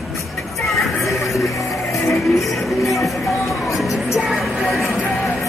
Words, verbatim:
(no speech)